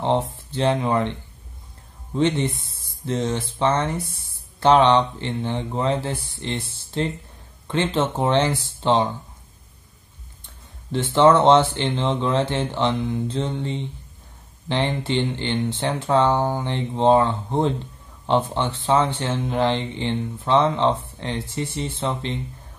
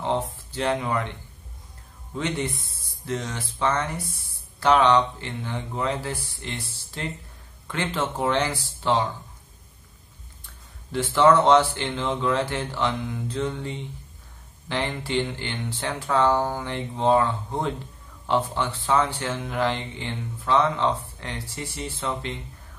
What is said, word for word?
of January. With this, the Spanish startup inaugurated its street cryptocurrency store. The store was inaugurated on July nineteenth in central neighborhood of Ocean Drive in front of a C C shopping